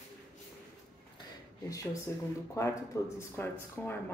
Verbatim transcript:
Este é o segundo quarto, todos os quartos com armário.